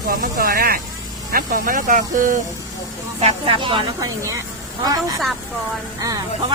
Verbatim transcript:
ปอกมะละกอได้ถ้าปอกมะละกอคือสับๆก่อนแล้วค่อยอย่างเงี้ยเราต้องสับก่อนอ่าเพราะ